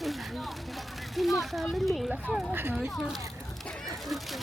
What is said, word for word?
นี่ราคาเล่นหนึ่งแล้วค่ะ